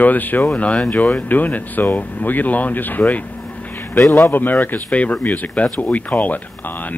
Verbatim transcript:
enjoy the show, and I enjoy doing it, so we get along just great. They love America's favorite music. That's what we call it on